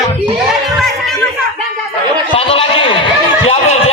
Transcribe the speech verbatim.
Satu lagi diambil.